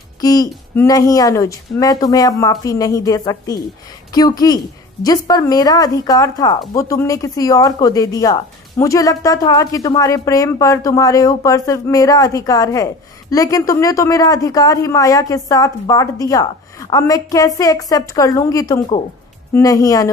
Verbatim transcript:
कि नहीं अनुज, मैं तुम्हें अब माफी नहीं दे सकती, क्योंकि जिस पर मेरा अधिकार था वो तुमने किसी और को दे दिया। मुझे लगता था कि तुम्हारे प्रेम पर, तुम्हारे ऊपर सिर्फ मेरा अधिकार है, लेकिन तुमने तो मेरा अधिकार ही माया के साथ बांट दिया। अब मैं कैसे एक्सेप्ट कर लूंगी तुमको? नहीं अनुज।